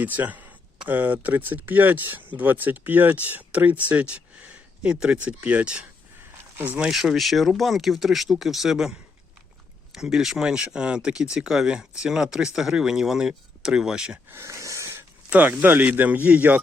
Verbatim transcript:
тридцять п'ять, двадцять п'ять, тридцять і тридцять п'ять. Знайшов ще рубанків три штуки в себе. Більш-менш такі цікаві. Ціна триста гривень і вони три ваші. Так, далі йдемо. Є як.